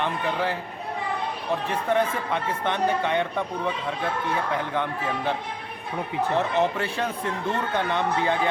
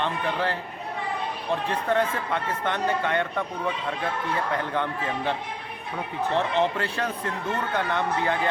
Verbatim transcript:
काम कर रहे हैं। और जिस तरह से पाकिस्तान ने कायरतापूर्वक हरकत की है पहलगाम के अंदर और ऑपरेशन सिंदूर का नाम दिया गया